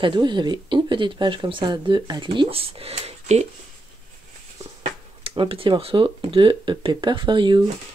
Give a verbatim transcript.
cadeau. J'avais une petite page comme ça de Alice et un petit morceau de Paper for You.